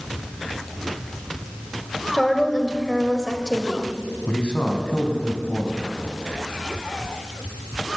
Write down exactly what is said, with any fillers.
Startled into perilous activity. What you saw filled it with water.